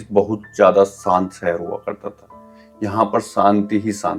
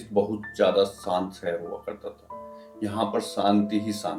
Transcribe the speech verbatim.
बहुत ज़्यादा शांत शहर हुआ करता था। यहाँ पर शांति ही शांति